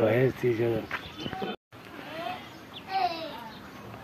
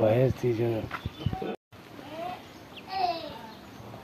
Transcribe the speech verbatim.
Here's the